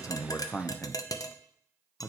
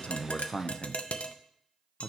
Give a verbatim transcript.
from the word science in it.